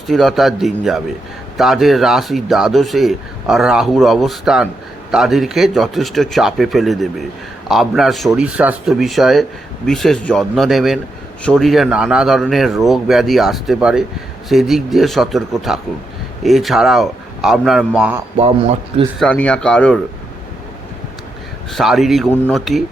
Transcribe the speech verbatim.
স্থিরতার দিন যাবে। তাদের রাশি দ্বাদশে আর রাহুর অবস্থান তাদেরকে যথেষ্ট চাপে ফেলে দেবে। আপনার শরীর স্বাস্থ্য বিষয়ে বিশেষ যত্ন নেবেন। শরীরে নানা ধরনের রোগ ব্যাধি আসতে পারে, সেদিক দিয়ে সতর্ক থাকুন। এছাড়াও আপনার মা বা মাতৃস্থানীয় কারোর শারীরিক উন্নতি